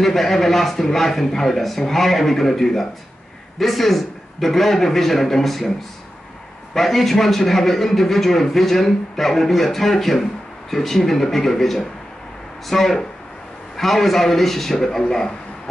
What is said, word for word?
live an everlasting life in paradise. So how are we going to do that? This is the global vision of the Muslims. But each one should have an individual vision that will be a token to achieving the bigger vision. So how is our relationship with Allah?